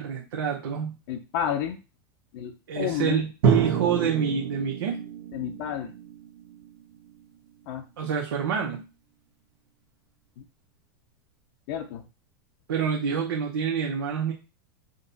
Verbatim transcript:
retrato. El padre del es hombre, el hijo de mi, ¿de mi qué? De mi padre. Ah. O sea, su hermano. ¿Cierto? Pero dijo que no tiene ni hermanos ni